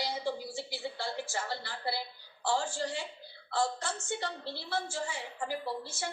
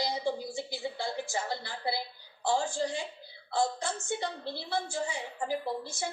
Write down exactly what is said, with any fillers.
हैं तो music music डाल के ट्रैवल ना करें, और जो है कम से कम मिनिमम जो है हमें परमिशन